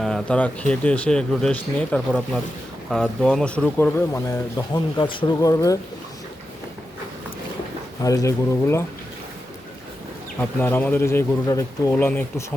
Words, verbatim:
তারা খেটে এসে একটু রেস্ট নিয়ে তারপর আপনার দোয়ানো শুরু করবে, মানে দহন কাজ শুরু করবে। আর এই যে গরুগুলো আপনার আমাদের এই যে গরুটার একটু ওলানে একটু